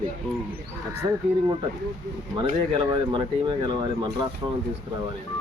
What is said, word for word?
ఖచ్చితంగా ఫీలింగ్ ఉంటుంది, మనదే గెలవాలి, మన టీమే గెలవాలి, మన రాష్ట్రం తీసుకురావాలి.